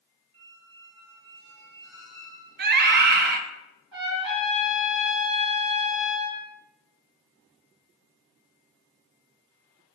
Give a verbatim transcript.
(no speech)